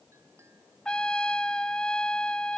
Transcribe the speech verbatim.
(no speech)